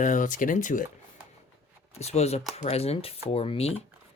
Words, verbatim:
Uh, let's get into it. This was a present for me